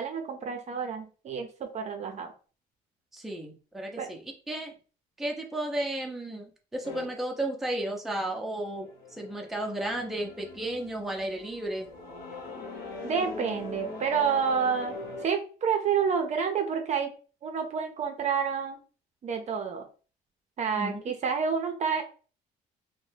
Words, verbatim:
salen a comprar a esa hora y es súper relajado. Sí, la verdad que Pero, sí. ¿Y qué, qué tipo de, mm, de supermercado te gusta ir? O sea, o mercados grandes, pequeños o al aire libre. depende, pero sí prefiero los grandes porque ahí uno puede encontrar ah, de todo. O sea, Ujú. quizás uno está